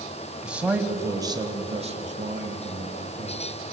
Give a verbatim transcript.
The site of those seven vessels lying on the